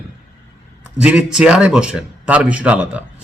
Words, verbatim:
যিনি চেয়ারে বসেন তার বিষয়টা আলাদা।